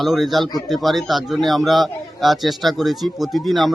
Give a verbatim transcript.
ভালো রেজাল্ট করতে পারে তার জন্য আমরা চেষ্টা করেছি। প্রতিদিন আমরা